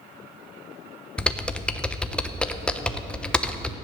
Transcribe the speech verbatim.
(no speech)